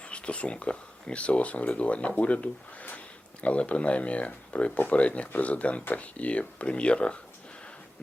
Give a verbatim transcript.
в стосунках місцевого самоврядування уряду, але принаймні при попередніх президентах і прем'єрах